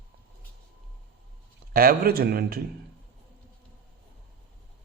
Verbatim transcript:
Average inventory